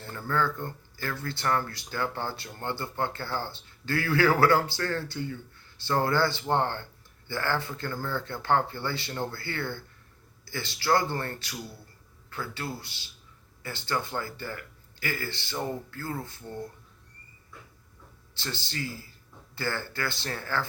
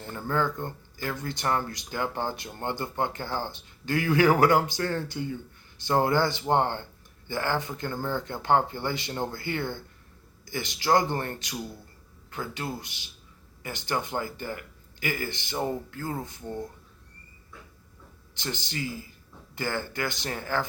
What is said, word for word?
In America, every time you step out your motherfucking house, do you hear what I'm saying to you? So that's why the African American population over here is struggling to produce and stuff like that. It is so beautiful to see that they're saying Africa